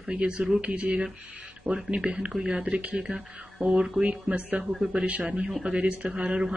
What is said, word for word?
ये ज़रूर कीजिएगा और अपनी बहन को याद रखिएगा। और कोई मसला हो, कोई परेशानी हो, अगर इस्तिखारा